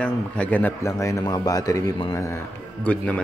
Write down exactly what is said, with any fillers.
Maghaganap lang kayo ng mga battery, may mga good naman